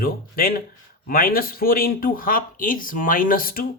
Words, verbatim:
then minus four into half is minus two.